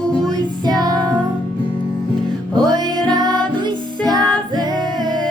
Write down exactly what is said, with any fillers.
Ой, радуйся,